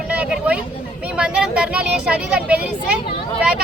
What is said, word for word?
దగ్గరికి పోయి మేమందరం ధర్నాలు చేసి అది దాన్ని బెదిరిస్తే